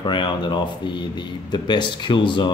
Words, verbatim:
ground and off the, the, the best kill zone